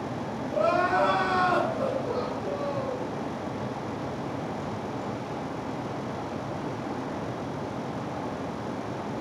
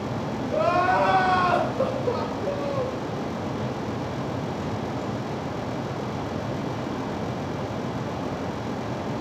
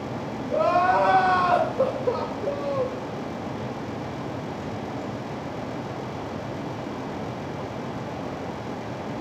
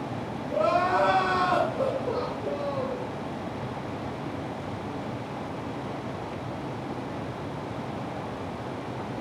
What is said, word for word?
(no speech)